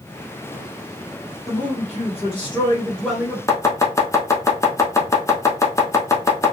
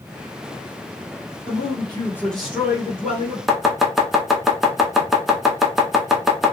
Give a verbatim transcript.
The moon cube for destroying the dwelling of...